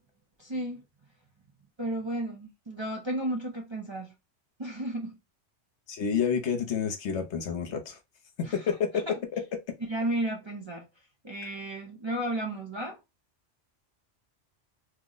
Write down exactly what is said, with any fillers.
Sí, pero bueno, lo tengo mucho que pensar. Sí, ya vi que te tienes que ir a pensar un rato. Y ya me iré a pensar. Eh, luego hablamos, ¿va?